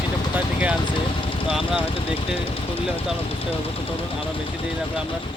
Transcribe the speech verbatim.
এটা কোথায় থেকে আনছে, তো আমরা হয়তো দেখতে শুনলে হয়তো আমরা বুঝতে পারবো। তো চলুন আমরা বেশি দেরি না করে আমরা